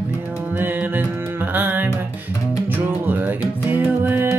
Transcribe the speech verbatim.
Feeling in my control, I can feel it.